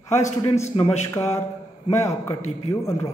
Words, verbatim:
Hi students, नमस्कार। मैं आपका टीपीओ अनुराग।